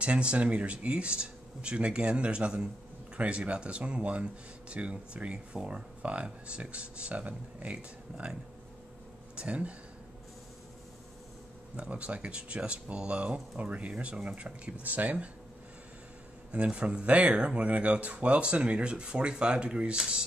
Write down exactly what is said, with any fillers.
ten centimeters east, which again, there's nothing crazy about this one. One, two, three, four, five, six, seven, eight, nine, ten. That looks like it's just below over here, so we're going to try to keep it the same. And then from there, we're going to go twelve centimeters at forty-five degrees